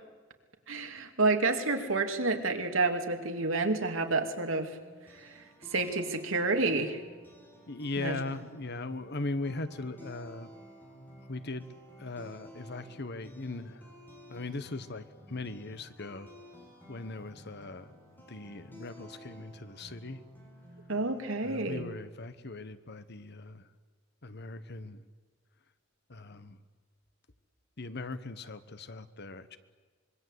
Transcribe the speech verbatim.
Well, I guess you're fortunate that your dad was with the U N to have that sort of safety security measure. Yeah, yeah. w- I mean, we had to, uh, we did uh, evacuate in, I mean, this was like many years ago when there was, uh, the rebels came into the city. Uh, we Okay. were evacuated by the uh, American, um, the Americans helped us out there.